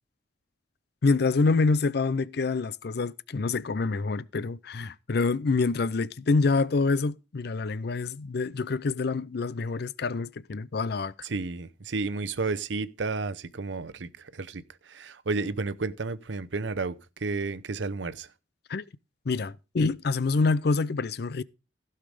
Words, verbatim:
Mientras uno menos sepa dónde quedan las cosas que uno se come mejor, pero, pero mientras le quiten ya todo eso, mira, la lengua es de, yo creo que es de la- las mejores carnes que tiene toda la vaca. Sí, sí, muy suavecita, así como rica, es rica. Oye, y bueno, cuéntame, por ejemplo, en Arauca, ¿qué, qué se almuerza? Mira, hacemos una cosa que parece un rito.